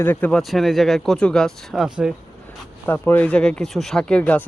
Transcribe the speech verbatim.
দেখতে পাচ্ছেন এই জায়গায় কচু গাছ আছে, তারপরে এই জায়গায় কিছু শাকের গাছ